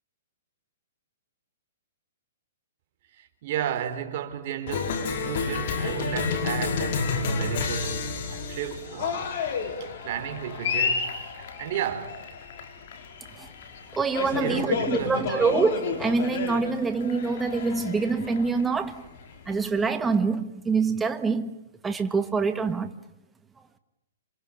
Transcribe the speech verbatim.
Yeah, as we come to the end of this conversation, I would like to add that it was a very good uh, trip uh, planning which we did. And yeah, Oh, you it's wanna leave it in the middle of the road? I mean, like, not even letting me know that if it's big enough for me or not. I just relied on you. You need to tell me if I should go for it or not.